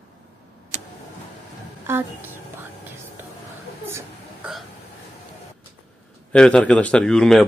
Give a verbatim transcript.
Evet arkadaşlar, yürümeye